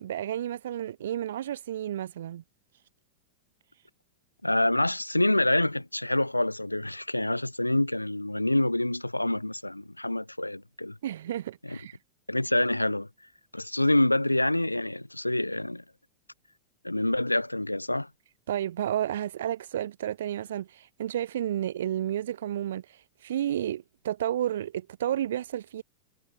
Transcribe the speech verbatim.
باغاني مثلا ايه من عشر سنين مثلا. آه من عشر سنين الاغاني ما كانتش حلوه خالص، واخد بالك؟ يعني عشر سنين كان المغنيين الموجودين مصطفى قمر مثلا ومحمد فؤاد وكده، يعني ما كانتش اغاني حلوه. بس تقصدي من بدري يعني، يعني تقصدي يعني من بدري اكتر من كده، صح؟ طيب هقول- هسألك السؤال بطريقة تانية مثلا. انت شايف ان الميوزك عموما في تطور، التطور اللي بيحصل فيه